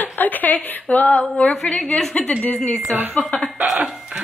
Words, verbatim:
Okay, well, we're pretty good with the Disney so far.